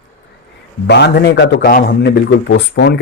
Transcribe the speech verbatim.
बांधने का तो काम हमने बिल्कुल पोस्टपोन